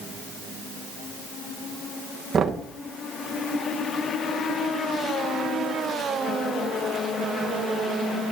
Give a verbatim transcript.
(no speech)